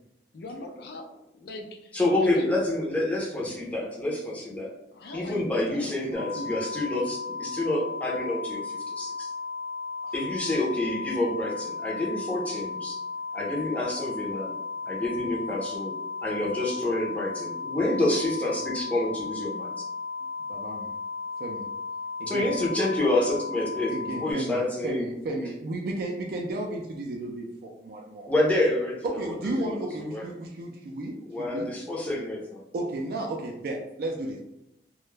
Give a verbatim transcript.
You are not like. So okay, let's let, let's consider that. Let's consider even by you saying that you are still not still not adding up to your fifth or sixth. If you say okay, you give up Brighton, I gave you four teams. I gave you Aston Villa, I gave you Newcastle, and you have just thrown in Brighton. When does fifth and sixth come into this your math? So you need to check your assessment before you start saying. We, we can we can delve into this a little bit for more. We're there already. Okay, do you want okay, we should we should we? Well, this four segments now. Okay, now okay, bet. Let's do this.